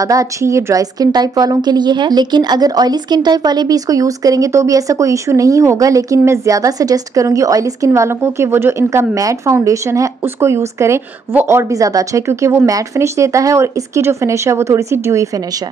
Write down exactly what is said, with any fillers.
ज्यादा अच्छी ये ड्राई स्किन टाइप वालों के लिए है, लेकिन अगर ऑयली स्किन टाइप वाले भी इसको यूज करेंगे तो भी ऐसा कोई इशू नहीं होगा। लेकिन मैं ज्यादा सजेस्ट करूंगी ऑयली स्किन वालों को कि वो जो इनका मैट फाउंडेशन है उसको यूज करें, वो और भी ज्यादा अच्छा है क्योंकि वो मैट फिनिश देता है और इसकी जो फिनिश है वो थोड़ी सी ड्यूई फिनिश है।